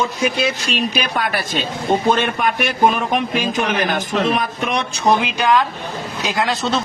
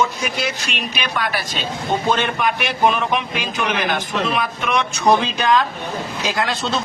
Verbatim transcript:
থেকে তিনটে পার্ট আছে, উপরের পার্টে কোন রকম প্রিন্ট চলবে না, শুধুমাত্র ছবিটার এখানে শুধু